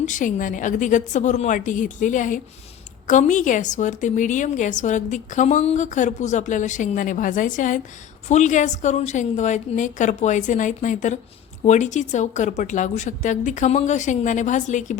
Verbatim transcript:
शेंगदाणे अगदी गच्च भरून वाटी घेतलेली आहे. कमी गॅसवर ते मीडियम गॅसवर अगदी खमंग खरपूस आपल्याला शेंगदाणे भाजायचे आहेत. फुल गॅस करून शेंगदाणे करपवायचे नाहीत, नाहीतर वडीची चव करपट लागू शकते. अगदी खमंग शेंगदाणे भाजले की